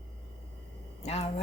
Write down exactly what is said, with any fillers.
All right.